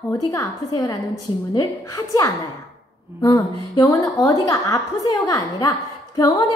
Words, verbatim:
어디가 아프세요? 라는 질문을 하지 않아요. 음. 어, 영어는 어디가 아프세요가 아니라 병원에